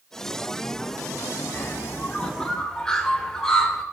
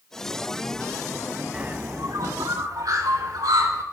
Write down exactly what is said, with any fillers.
(no speech)